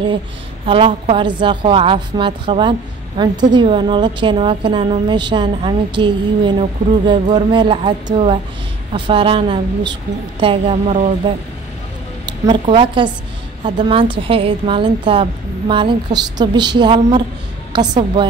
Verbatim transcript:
الله ku arsaaqo caafimaad qabaan cuntadii waa noola keenay waa kanaan meeshaan caminkii ii weyn oo kuruga goormee la caatooba afaarana blusku taaga mar walba marka waa kaas hadda maanta waxay ahayd maalinta maalin kasto bishii hal mar qasab